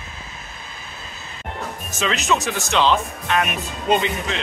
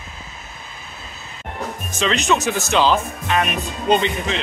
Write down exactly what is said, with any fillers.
So we just talked to the staff, and what we concluded.